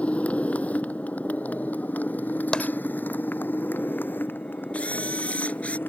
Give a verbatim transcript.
(no speech)